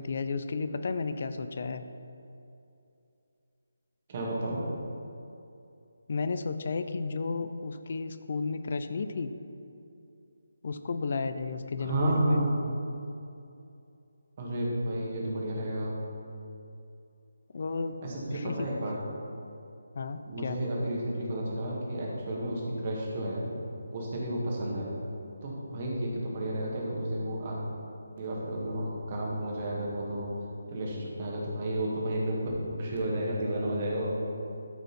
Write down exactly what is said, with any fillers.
दिया जी, उसके लिए पता है मैंने क्या सोचा है। क्या बताओ। मैंने सोचा है कि जो उसके स्कूल में क्रश नहीं थी, उसको बुलाया जाए उसके हाँ जन्मदिन पे। हाँ। अरे भाई ये तो बढ़िया रहेगा। और ऐसे तुझे पता है एक बात। हाँ क्या। मुझे अभी रिसेंटली पता चला कि एक्चुअल में उसकी क्रश जो है उसे भी वो पसंद है। तो भाई ये क्या तो बढ़िया रहेगा कि अगर उस दिन वो आती है और फिर उन दोनों का काम हो जाए, अगर वो दोनों रिलेशनशिप में आ गए तो भाई वो तो भाई एकदम खुशी हो जाएगा, दीवाना हो जाएगा वो।